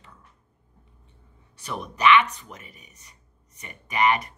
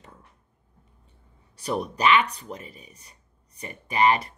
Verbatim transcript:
So that's what it is, said Dad.